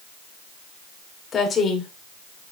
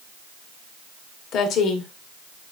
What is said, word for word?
thirteen.